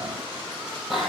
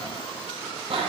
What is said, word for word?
(no speech)